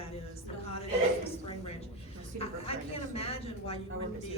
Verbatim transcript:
that is, the cottages, the Spring Ridge. I, I can't imagine why you wouldn't be